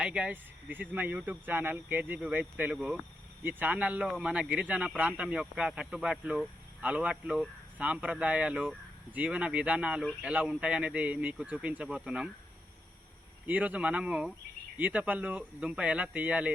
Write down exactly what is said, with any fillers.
Hi guys, this is my YouTube channel KGB vibes Telugu. ఈ ఛానల్లో మన గిరిజన ప్రాంతం యొక్క కట్టుబాట్లు, అలవాట్లు, సాంప్రదాయాలు, జీవన విధానాలు ఎలా ఉంటాయనేది మీకు చూపించబోతున్నాం. ఈరోజు మనము ఈతపళ్ళు దుంప ఎలా తీయాలి